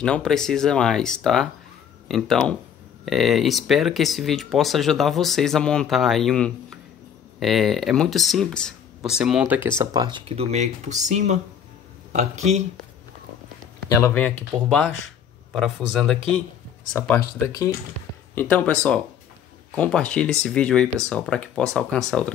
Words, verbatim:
não precisa mais, tá? Então, é, espero que esse vídeo possa ajudar vocês a montar aí um... É, é muito simples. Você monta aqui essa parte aqui do meio por cima, aqui, ela vem aqui por baixo, parafusando aqui, essa parte daqui. Então, pessoal, compartilhe esse vídeo aí, pessoal, para que possa alcançar outra